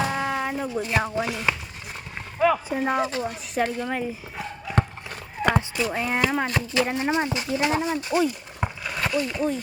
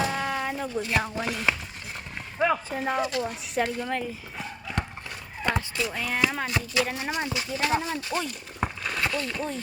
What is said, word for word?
ano, good nakakuha ni. Siya nakakuha, si Sir Jomel. Pass to, ayan na naman, titira na naman, titira na naman. Uy! Uy, uy!